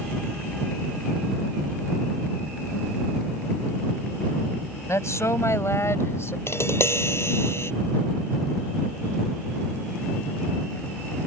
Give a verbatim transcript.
That's so, my lad. So